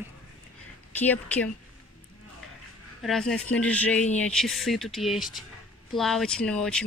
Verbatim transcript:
кепки, разное снаряжение, часы тут есть, плавательного очень